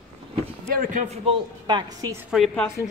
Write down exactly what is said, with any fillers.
Very comfortable back seats for your passengers.